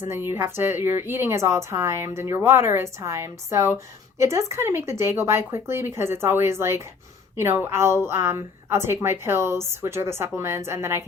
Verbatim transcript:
and then you have to, your eating is all timed and your water is timed. So it does kind of make the day go by quickly, because it's always like, you know, I'll, um, I'll take my pills, which are the supplements, and then I can